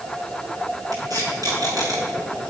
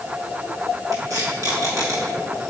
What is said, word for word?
(no speech)